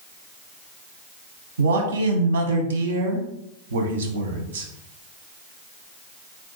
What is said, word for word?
"Walk in, mother dear," were his words.